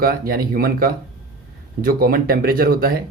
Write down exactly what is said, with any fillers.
का यानी ह्यूमन का जो कॉमन टेम्परेचर होता है